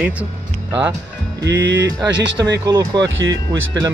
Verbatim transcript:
tá? E a gente também colocou aqui o espelhamento